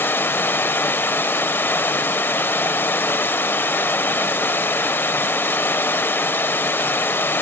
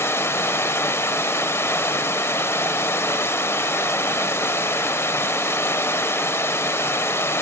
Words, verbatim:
(no speech)